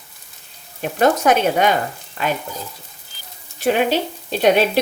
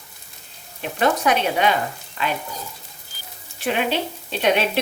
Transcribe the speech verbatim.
ఎప్పుడో ఒకసారి కదా ఆయిల్ పొడి. చూడండి ఇట్లా రెడ్